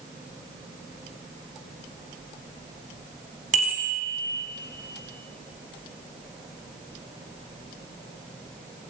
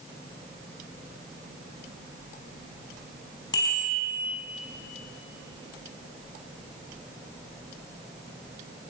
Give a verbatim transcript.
(no speech)